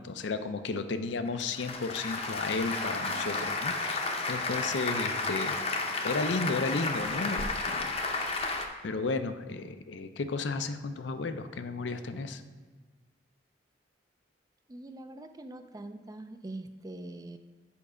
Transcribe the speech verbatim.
Entonces era como que lo teníamos cien por ciento a él para nosotros, ¿no? Entonces, este, era lindo, era lindo, ¿no? Pero bueno, eh, eh, ¿qué cosas haces con tus abuelos? ¿Qué memorias tenés? Y la verdad que no tanta, este,